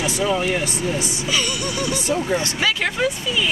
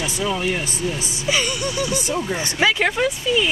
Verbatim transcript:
Yes, oh yes, yes. It's so gross. Matt, careful his feet.